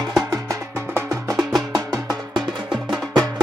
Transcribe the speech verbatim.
(no speech)